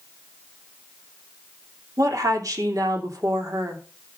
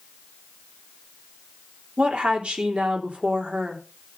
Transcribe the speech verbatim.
What had she now before her?